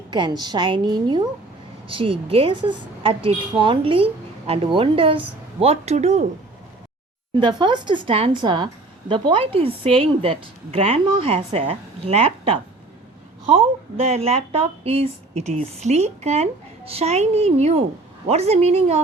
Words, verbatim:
can shine in you. She gazes at it fondly and wonders what to do. In the first stanza, the poet is saying that grandma has a laptop. How the laptop is? It is sleek and shiny new. What is the meaning of